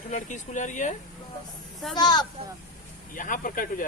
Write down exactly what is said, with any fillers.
लड़की स्कूल आ रही है सब यहाँ पर कट हो जाए।